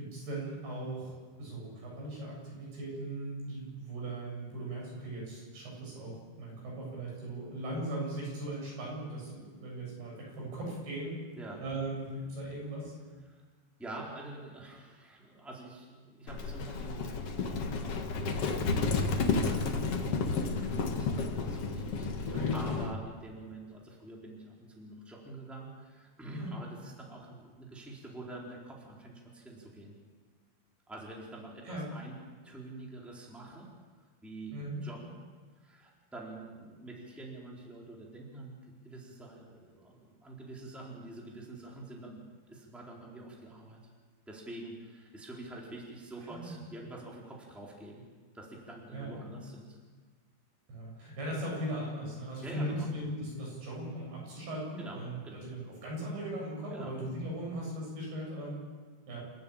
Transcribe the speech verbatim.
Gibt's denn auch so körperliche Aktivitäten, die wo dein wo du merkst: „Okay, jetzt schafft es auch mein Körper vielleicht so langsam sich zu entspannen“, das wenn wir jetzt mal weg vom Kopf gehen. Ja. Ähm, gibt's da irgendwas? Ja, eine also, ich ich habe das aber in dem Moment also, früher bin ich ab und zu noch joggen gegangen, aber das ist dann auch 'n 'ne Geschichte, wo dann der Kopf anfängt, spazieren zu gehen. Also, wenn ich dann mal etwas Ja. Eintönigeres mache, wie Mhm. Joggen, dann meditieren ja manche Leute oder denken an g gewisse Sa an gewisse Sachen und diese gewissen Sachen sind dann es war dann bei mir oft die Arbeit. Deswegen ist für mich halt wichtig, sofort irgendwas auf 'n Kopf drauf geben, dass die Gedanken Ja. woanders sind. Ja. Ja, das ist auch jeder anders, ne? Also, Ja, ja, viele nutzen genau. eben das das Joggen, um abzuschalten, Genau, ähm, genau. dass sie dann auf ganz andere Gedanken kommen, aber Genau. du wiederum hast festgestellt, ähm, ja